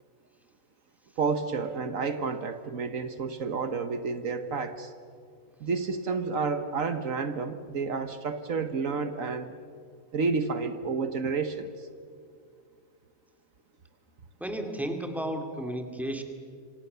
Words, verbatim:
posture, and eye contact to maintain social order within their packs. These systems are, aren't random, they are structured, learned, and redefined over generations. When you think about communication,